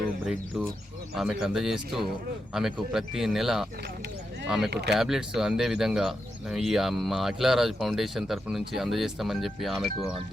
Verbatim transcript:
bread ఆమెకు అందజేస్తూ ఆమెకు ప్రతి నెల ఆమెకు ట్యాబ్లెట్స్ అందే విధంగా ఈ మా అఖిలరాజ్ ఫౌండేషన్ తరఫు నుంచి అందజేస్తామని చెప్పి ఆమెకు